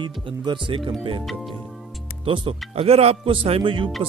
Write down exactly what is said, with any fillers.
अनवर से कंपेयर करते हैं। दोस्तों, अगर आपको साइम अयूब